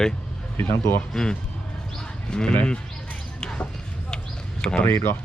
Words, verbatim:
เฮ้ยกินทั้งตัวอืมเป็นไงสตรีทก็